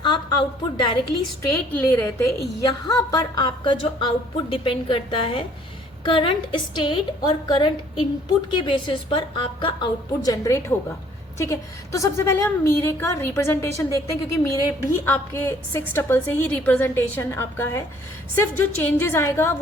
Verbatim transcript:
आप output directly straight ले रहे थे, यहाँ पर आपका जो आउटपुट डिपेंड करता है करंट स्टेट और करंट इनपुट के बेसिस पर आपका आउटपुट जनरेट होगा। ठीक है, तो सबसे पहले हम मीरे का रिप्रेजेंटेशन देखते हैं, क्योंकि मीरे भी आपके सिक्स टपल से ही रिप्रेजेंटेशन आपका है। सिर्फ जो चेंजेस आएगा